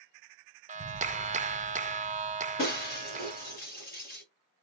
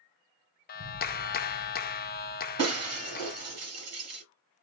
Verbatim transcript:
(no speech)